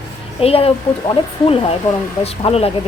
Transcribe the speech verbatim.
এই অনেক ফুল হয় বরং বেশ ভালো লাগে।